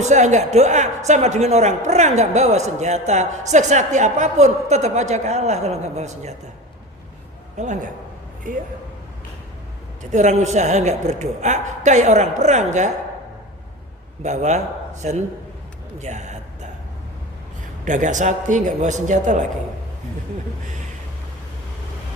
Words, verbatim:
Usaha nggak doa sama dengan orang perang nggak bawa senjata, seksakti apapun tetap aja kalah kalau nggak bawa senjata. Kalah nggak? Iya. Jadi orang usaha nggak berdoa kayak orang perang nggak bawa senjata. Udah nggak sakti nggak bawa senjata lagi.